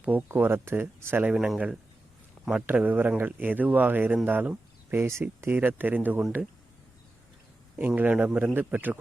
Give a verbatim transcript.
போக்குவரத்து செலவினங்கள் மற்ற விவரங்கள் எதுவாக இருந்தாலும் பேசி தீர தெரிந்து கொண்டு எங்களிடமிருந்து பெற்றுக்கொள்ள